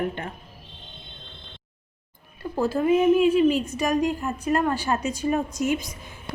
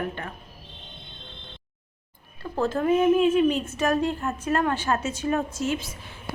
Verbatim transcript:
ডালটা। তো প্রথমেই আমি এই যে মিক্সড ডাল দিয়ে খাচ্ছিলাম, আর সাথে ছিল চিপস।